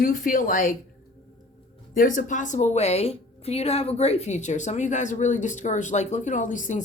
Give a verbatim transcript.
do feel like there's a possible way for you to have a great future. Some of you guys are really discouraged. Like, look at all these things